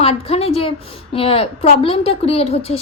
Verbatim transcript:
মাঝখানে যে প্রবলেমটা ক্রিয়েট হচ্ছে